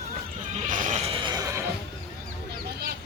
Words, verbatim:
(no speech)